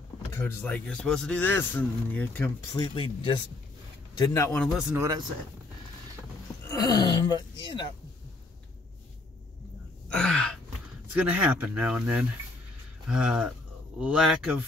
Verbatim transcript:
Coach is like, you're supposed to do this, and you completely just did not want to listen to what I said. But, you know, uh, it's going to happen now and then. Uh, lack of